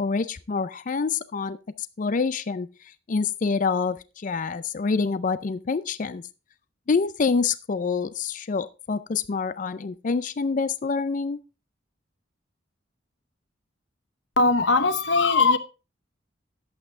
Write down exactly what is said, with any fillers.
encourage more hands on exploration instead of just reading about inventions. Do you think schools should focus more on invention based learning? Um, honestly,